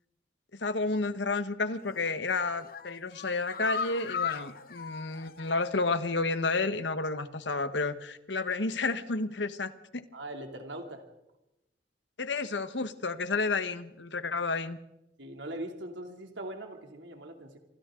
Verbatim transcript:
estaba todo el mundo encerrado en sus casas porque era peligroso salir a la calle y bueno, mm, la verdad es que luego la seguí viendo a él y no me acuerdo qué más pasaba, pero la premisa era muy interesante. Ah, el Eternauta. Es de eso, justo, que sale Darín, el recado Darín. Sí, no la he visto, entonces sí está buena porque sí me llamó la atención.